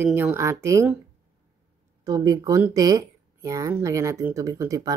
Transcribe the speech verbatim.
Yung ating tubig konti. Yan, lagyan natin tubig konti para